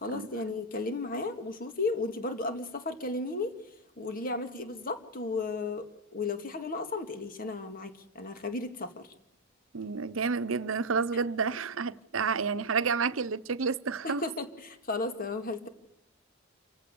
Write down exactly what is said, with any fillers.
خلاص يعني كلمي معاه وشوفي، وانتي برضو قبل السفر كلميني وقولي لي عملتي ايه بالظبط و... ولو في حاجه ناقصه ما تقليش، انا معاكي، انا خبيره سفر. جامد جدا، خلاص بجد هت... يعني هراجع معاكي التشيك ليست خلاص. خلاص تمام هست...